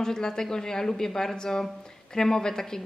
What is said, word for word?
Może dlatego, że ja lubię bardzo kremowe takie